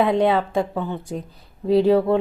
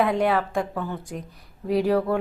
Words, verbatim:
पहले आप तक पहुंचे। वीडियो को